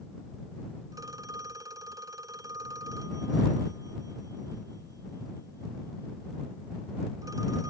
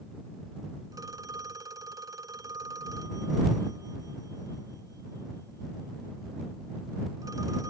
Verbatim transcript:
(no speech)